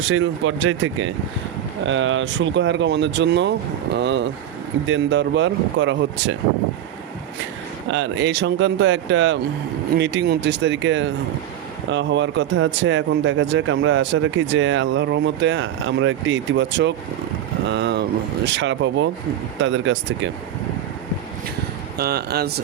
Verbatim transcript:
তহসিল পর্যায় থেকে শুল্ক হার কমানোর জন্য দেন দরবার করা হচ্ছে। আর এই সংক্রান্ত একটা মিটিং উনত্রিশ তারিখে হওয়ার কথা আছে। এখন দেখা যাক, আমরা আশা রাখি যে আল্লাহর রহমতে আমরা একটি ইতিবাচক সাড়া পাবো তাদের কাছ থেকে। আজ